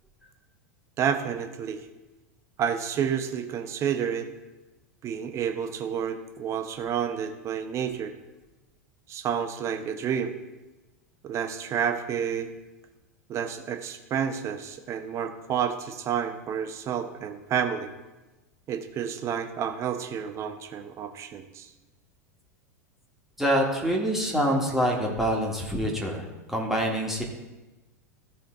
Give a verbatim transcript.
Definitely. I seriously consider it. Being able to work while surrounded by nature sounds like a dream. Less traffic, less expenses, and more quality time for yourself and family. It feels like a healthier long term options. That really sounds like a balanced future, combining